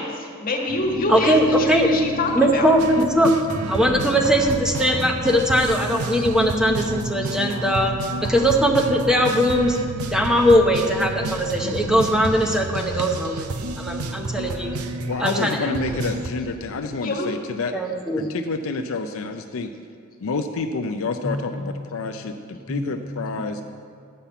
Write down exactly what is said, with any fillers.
Maybe you, you okay, okay. Miss Hope, Miss Hope. I want the conversation to stay back to the title. I don't really want to turn this into agenda because those conversations, there are rooms down my hallway to have that conversation. It goes round in a circle and it goes nowhere. And I'm, I'm telling you, well, I'm trying to make it a gender thing. I just want to say to that particular thing that y'all was saying, I just think most people, when y'all start talking about the prize shit, the bigger prize